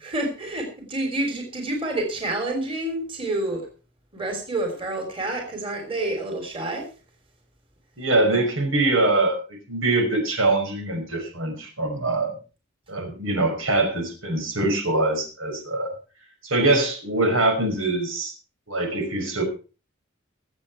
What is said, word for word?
Did you did you find it challenging to rescue a feral cat? Because aren't they a little shy? Yeah, they can be uh they can be a bit challenging and different from uh, uh you know a cat that's been socialized as uh so I guess what happens is like if you so